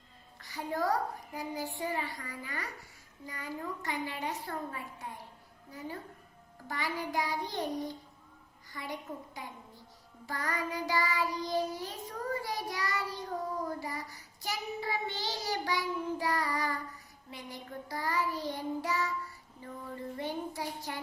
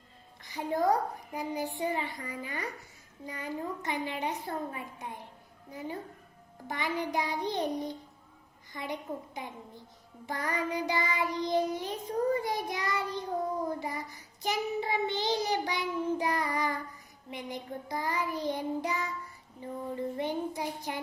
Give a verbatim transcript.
Hello, ನನ್ನ ಹೆಸರು ರಹಾನಾ. ನಾನು ಕನ್ನಡ ಸಾಂಗ್ ಹಾಡ್ತಾರೆ. ನಾನು ಬಾನದಾರಿಯಲ್ಲಿ ಹಾಡಕ್ಕೆ ಹೋಗ್ತಾ ಇದ್ದೀನಿ. ಬಾನದಾರಿಯಲ್ಲಿ ಸೂರ್ಯ ಜಾರಿ ಹೋದ, ಚಂದ್ರ ಮೇಲೆ ಬಂದ, ಮೆನಗುತ್ತಾರೆ ಎಂದ, ನೋಡುವೆಂತ ಚಂದ.